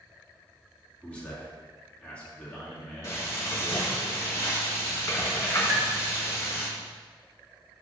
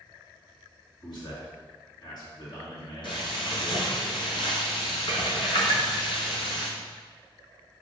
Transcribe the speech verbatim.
"Who's that?" asked the Diamond Man.